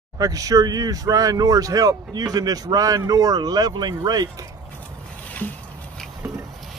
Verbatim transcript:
I can sure use Ryan Knorr's help using this Ryan Knorr leveling rake.